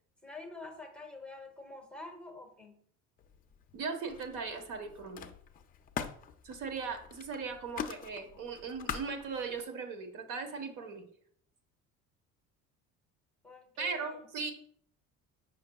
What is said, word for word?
Si nadie me va a sacar, yo voy a ver cómo salgo o qué. Yo sí intentaría salir pronto. Eso sería, eso sería como que eh, un, un, un método de yo sobrevivir, tratar de salir por mí. Pero sí.